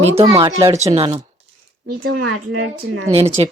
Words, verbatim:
మీతో మాట్లాడుచున్నాను మీతో మాట్లాడుచున్నాను నేను